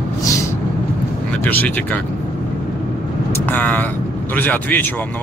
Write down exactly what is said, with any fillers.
Напишите как. Друзья, отвечу вам на